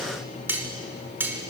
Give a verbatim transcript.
(no speech)